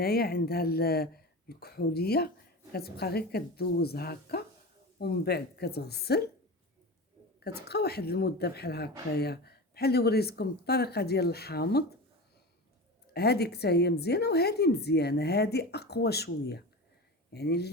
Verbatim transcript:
هنايا عندها الكحولية كتبقى غير كدوز هكا ومن بعد كتغسل، كتبقى واحد المده بحال هكايا بحال اللي وريتكم الطريقه ديال الحامض. هذيك حتى هي مزيانه وهذه مزيانه، هذه اقوى شويه يعني